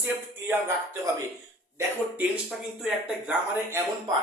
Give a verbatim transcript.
Concept clear রাখতে হবে। দেখো টেন্সটা কিন্তু একটা গ্রামারের এমন পার্ট